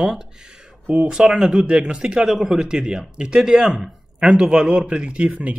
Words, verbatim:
وصار عندنا دود دياجنوستيك. هذا نروحوا للتي دي ام. التي دي ام عنده فالور بريدكتيف نيجاتيف.